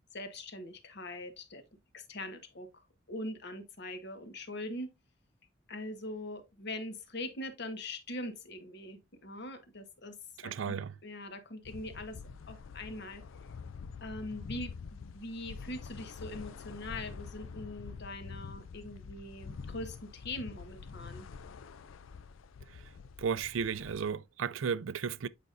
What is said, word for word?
Selbstständigkeit, der externe Druck und Anzeige und Schulden. Also wenn es regnet, dann stürmt es irgendwie. Ja, das ist Total, ja. ja, da kommt irgendwie alles auf einmal. Ähm, wie, wie fühlst du dich so emotional? Wo sind denn deine irgendwie größten Themen momentan? Boah, schwierig. Also aktuell betrifft mich